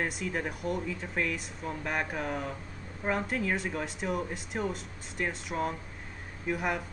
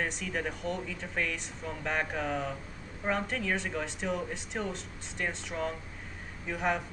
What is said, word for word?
see that the whole interface from back uh, around ten years ago is still is still stands strong. You have